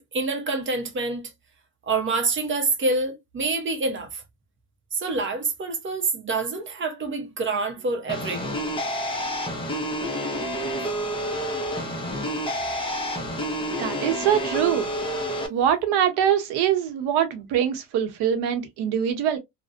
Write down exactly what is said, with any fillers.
Inner contentment or mastering a skill may be enough. So life's purpose doesn't have to be grand for everyone. That is so true. What matters is what brings fulfillment individually.